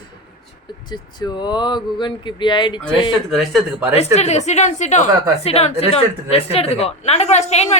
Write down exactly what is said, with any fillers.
அச்சச்சோ குகனுக்கு இப்படி ஆயிடுச்சு. ரெஸ்ட் எடுத்துக்க ரெஸ்ட் எடுத்துக்க ரெஸ்ட் எடுத்துக்க. Sit down sit down sit down sit down rest எடுத்துக்கோ. நடக்க ஸ்ட்ரெயின்